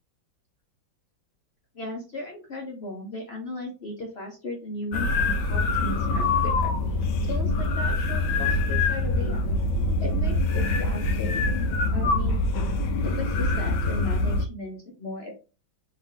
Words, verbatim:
Yes, they're incredible. They analyze data faster than humans and help teams act quicker. Tools like that show the positive side of A I. It makes disaster, I mean, it makes disaster management more effective.